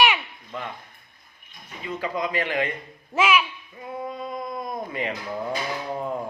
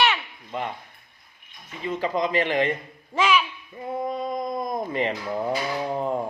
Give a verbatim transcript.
บ้าอยู่กับพ่อกับแม่เลยแม่โอ้แม่เนาะ